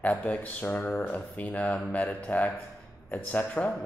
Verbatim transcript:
Epic, Cerner, Athena, Meditech, et cetera.